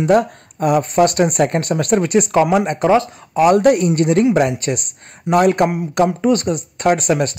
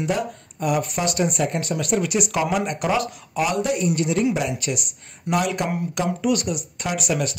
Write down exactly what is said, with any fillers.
the uh, first and second semester, which is common across all the engineering branches. Now I'll come come to third semester.